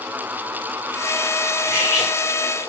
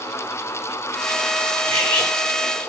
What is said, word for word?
(no speech)